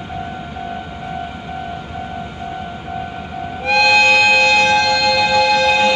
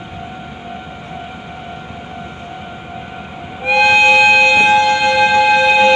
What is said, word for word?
(no speech)